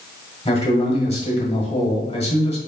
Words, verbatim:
After running a stick in the hole, I soon discovered